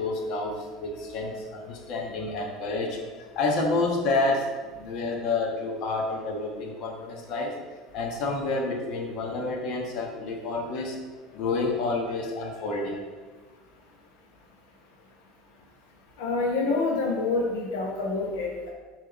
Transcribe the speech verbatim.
those doubts with strength, understanding, and courage. I suppose that where the true art in developing confidence lies, and somewhere between vulnerability and self-belief, always growing, always unfolding. Uh, you know, the more we talk about it,